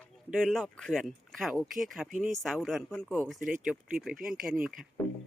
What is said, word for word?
เดินรอบเขื่อนค่ะโอเคค่ะพี่นี่สาวอุดรพ้นโกก็จะได้จบคลิปไปเพียงแค่นี้ค่ะ